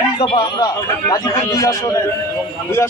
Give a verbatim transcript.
আমরা গাজীপুর দুই আসনের দুই